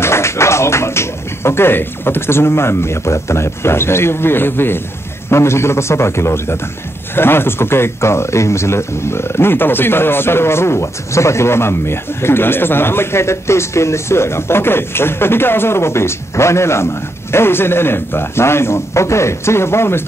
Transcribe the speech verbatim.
Hyvä homma tuo. Okei. Oletteko te syönyt mämmiä, pojat, tänään jo pääsiäistä? Ei ole vielä. Ei ole vielä. Mämmi siitä tilata sata kiloa sitä tänne. Maistusko keikka ihmisille? Niin, talot tarjoaa, tarjoaa ruuat. Sata kiloa mämmiä. Kyllä sitä vähän. Mämmit heität tiskiin, niin syödään. Okei. Okay. Mikä on seuraava biisi? Vain elämää. Ei sen enempää. Näin on. Okei. Okay. Siihen valmista.